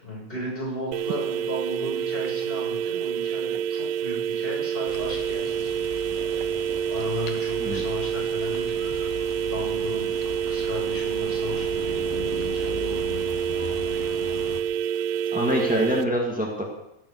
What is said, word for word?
Grindelwald'da Dumbledore'un hikayesini anlatıyor. O hikaye çok büyük bir hikaye. Sadece aşk hikayesi. Aralarında çok büyük savaşlar falan. Dumbledore'un kız kardeşi onları savaşıyor. Ana hikayeden biraz uzakta.